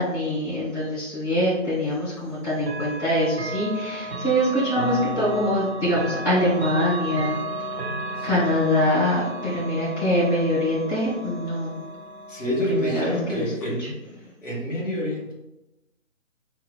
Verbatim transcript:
ni en donde estudié teníamos como tan en cuenta eso. Sí, sí escuchaba más que todo como, digamos, Alemania, Canadá, pero mira que Medio Oriente, no, Sí, ellos primera vez dicen que lo que escucho. en, en Medio Oriente